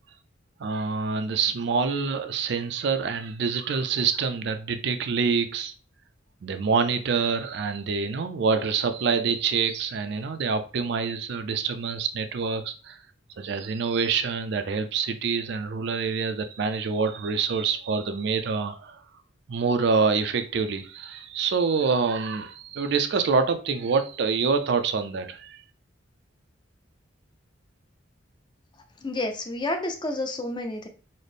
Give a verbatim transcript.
Uh, the small sensor and digital system that detect leaks, they monitor and they, you know, water supply they checks, and you know they optimize uh, disturbance networks, such as innovation that helps cities and rural areas that manage water resource for the more, more uh, effectively. So um, we discussed a lot of things. What uh, your thoughts on that? Yes, we are discussing so many things.